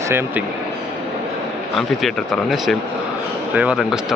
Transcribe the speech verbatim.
same thing, amphi theatre ಥರನೇ same Rewa ರಂಗಸ್ಥಳ